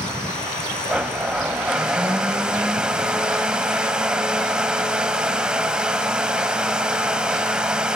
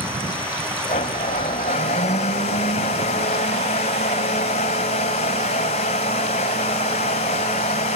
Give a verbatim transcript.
(no speech)